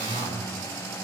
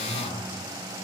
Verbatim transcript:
(no speech)